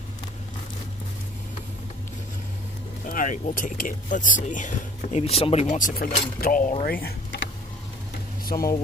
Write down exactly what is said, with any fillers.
Alright, we'll take it. Let's see. Maybe somebody wants it for their doll, right? Some old